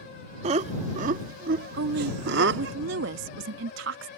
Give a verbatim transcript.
Only with Lewis was an intoxicating.